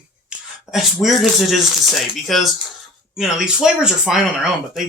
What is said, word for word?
As weird as it is to say, because, you know, these flavors are fine on their own, but they